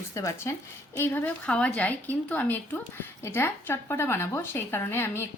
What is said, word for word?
বুঝতে পারছেন এইভাবেও খাওয়া যায়, কিন্তু আমি একটু এটা চটপটা বানাবো, সেই কারণে আমি